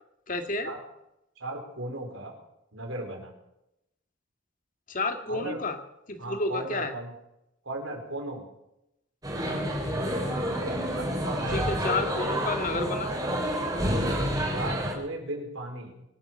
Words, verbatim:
कैसे है? चार चार कोनों का नगर बना। चार कोनों कॉर्नर। का कि हाँ फूलों का क्या कॉर्नर है? कॉर्नर। कॉर्नर कोनों। ठीक है, चार कोनों का नगर बना। चार कुएं बिन पानी।